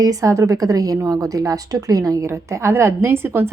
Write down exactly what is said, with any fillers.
Days ಆದರೂ ಬೇಕಾದರೆ ಏನೂ ಆಗೋದಿಲ್ಲ, ಅಷ್ಟು ಕ್ಲೀನಾಗಿರುತ್ತೆ. ಆದರೆ ಹದಿನೈದು ದಿವಸಕ್ಕೊಂದು